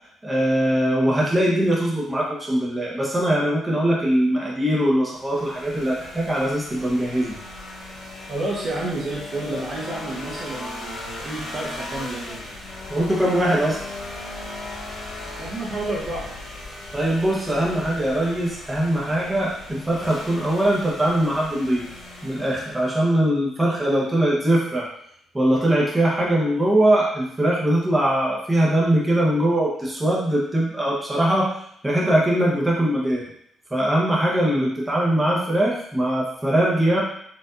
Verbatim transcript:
آآ وهتلاقي الدنيا تضبط معاك أقسم بالله، بس أنا يعني ممكن أقول لك المقادير والوصفات والحاجات اللي هتحتاجها على أساس تبقى مجهّزها. خلاص يا عم زي الفل، أنا عايز أعمل مثلًا إيد فرخة كاملة كده. هو أنتم كام واحد أصلًا؟ إحنا حوالي أربعة. طيب بُص، أهم حاجة يا ريس، أهم حاجة الفرخة تكون أولًا أنت بتتعامل مع حد نضيف من الآخر، عشان الفرخة لو طلعت زفرة والّا طلعت فيها حاجة من جوّه، الفراخ بتطلع فيها دم كده من جوّه وبتسوَد، بتبقى بصراحة ريحتها أكنك بتاكل مجاري، فأهم حاجة اللي بتتعامل معاه الفراخ مع فرارجي يعني